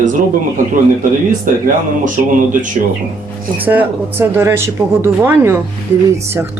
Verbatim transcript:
Зробимо контрольний перевіз та глянемо, що воно до чого. Оце, оце, до речі, по годуванню. Дивіться, хто